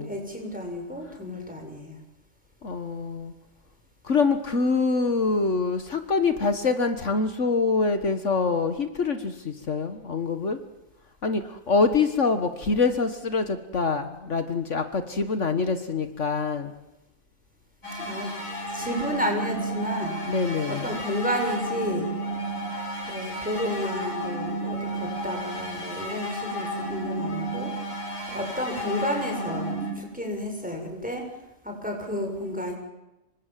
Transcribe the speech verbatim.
애칭도 아니고 동물도 아니에요. 어, 그럼 그 사건이 발생한 장소에 대해서 힌트를 줄 수 있어요? 언급을? 아니 어디서 뭐 길에서 쓰러졌다 라든지 아까 집은 아니랬으니까 어, 집은 아니었지만 네네. 어떤 공간이지 도로나 뭐 어디 걷다가 뭐 이런 식으로 죽은 건 아니고 어떤 공간에서 죽기는 했어요. 근데 아까 그 공간